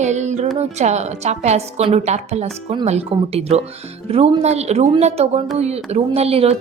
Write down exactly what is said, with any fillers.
ಎಲ್ಲರೂ ಚಾಪೆ ಹಾಸ್ಕೊಂಡು ಟಾರ್ಪಲ್ ಹಾಸ್ಕೊಂಡು ಮಲ್ಕೊಂಬಿಟ್ಟಿದ್ರು. ರೂಮ್ನಲ್ಲಿ ರೂಮ್ನ ತೊಗೊಂಡು ರೂಮ್ನಲ್ಲಿರೋ